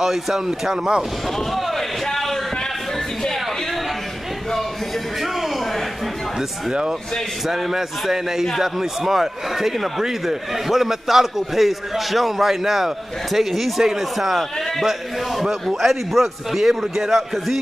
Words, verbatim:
Oh, he's telling him to count him out. This, you know, Sammy Madison saying that he's definitely smart, taking a breather. What a methodical pace shown right now. Taking, he's taking his time, but but will Eddie Brooks be able to get up? Because he